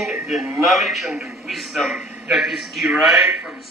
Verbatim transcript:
the knowledge and the wisdom that is derived from